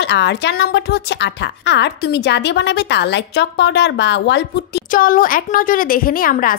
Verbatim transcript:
আর চার নম্বরটা হচ্ছে আঠা। আর তুমি যা দিয়ে বানাবে তা, লাইক চক পাউডার বা ওয়াল পুট্টি। চলো এক নজরে দেখে নিই আমরা